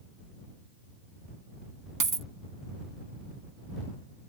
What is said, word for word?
(no speech)